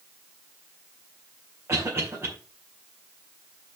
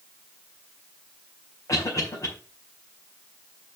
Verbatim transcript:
(no speech)